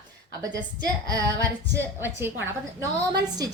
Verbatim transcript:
അപ്പൊ ജസ്റ്റ് വരച്ച് വച്ചേക്കുവാണ്. അപ്പൊ നോർമൽ സ്റ്റിച്ച്